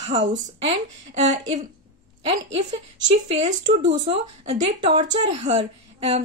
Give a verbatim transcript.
house, and uh, if and if she fails to do so, they torture her. Um,